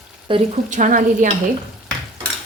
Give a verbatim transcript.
तरी खूप छान आलेली आहे.